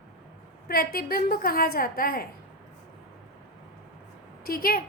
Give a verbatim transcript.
प्रतिबिंब कहा जाता है। ठीक है,